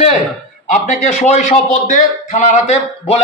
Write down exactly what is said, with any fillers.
আপনাকে সই শপথ দিয়ে থানার হাতে বলে